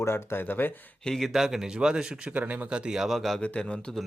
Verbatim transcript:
ಓಡಾಡ್ತಾ ಇದ್ದಾವೆ. ಹೀಗಿದ್ದಾಗ ನಿಜವಾದ ಶಿಕ್ಷಕರ ನೇಮಕಾತಿ ಯಾವಾಗ ಆಗುತ್ತೆ ಅನ್ನುವಂಥದ್ದು